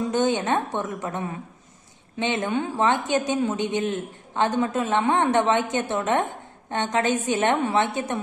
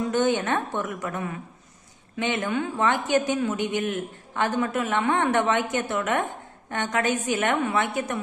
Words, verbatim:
உண்டு என பொருள்படும். மேலும் வாக்கியத்தின் முடிவில், அது மட்டும் இல்லாமல் அந்த வாக்கியத்தோட கடைசியில் வாக்கியத்தை